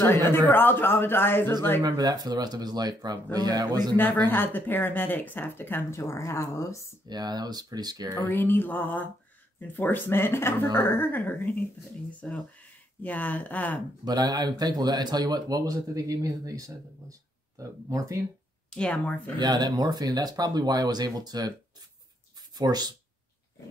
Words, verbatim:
remember, I think we're all traumatized. He's going like, to remember that for the rest of his life, probably. Yeah, it wasn't. We've never nothing. had the paramedics have to come to our house. Yeah, that was pretty scary. Or any law enforcement ever, or anybody. So, yeah. Um, but I, I'm thankful that I tell you what. What was it that they gave me that you said that was the morphine? Yeah, morphine. Yeah, that morphine. That's probably why I was able to force